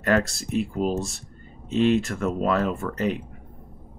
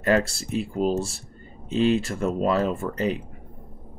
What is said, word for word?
x equals e to the y over eight.